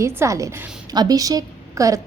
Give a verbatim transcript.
चालेल. अभिषेक कर